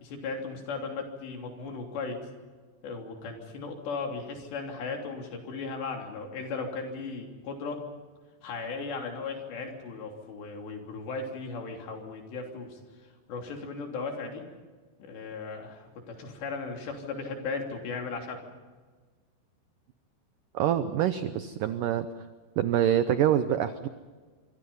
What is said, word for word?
يسيب عيلته مستقبل مادي مضمون وكويس. وكان في نقطة بيحس فيها إن حياته مش هيكون ليها معنى لو إلا لو كان ليه قدرة حقيقية على إن هو يحمي عيلته ويقف و- ويبروفايد ليها ويحاول ويديها فلوس. ولو شلت منه الدوافع دي آه، كنت هتشوف فعلا إن الشخص ده بيحب عيلته وبيعمل عشانها. اه ماشي، بس لما لما يتجاوز بقى حدود